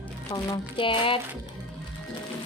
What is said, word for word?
ของน้องแจ๊ด